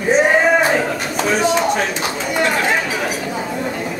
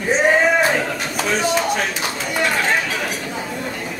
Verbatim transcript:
Yeah!